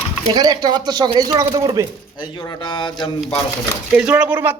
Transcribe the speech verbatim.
এখানে একটা বাচ্চা শখ। এই জোড়া কত পড়বে? এই জোড়াটা বারোশো টাকা। এই জোড়া পড়বে